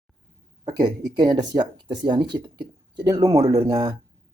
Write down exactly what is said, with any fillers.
Okey, ikan yang dah siap kita siang ni, cik, cik Din lumoh dulu dengan